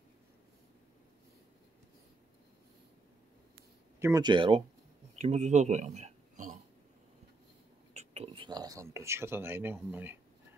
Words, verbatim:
気持ちいいやろ。気持ちよさそうやおめえ。ちょっとさらさんと仕方ないねほんまに。